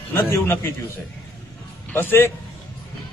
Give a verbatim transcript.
નથી એવું નક્કી થયું છે. પછી